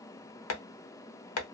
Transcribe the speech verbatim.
(no speech)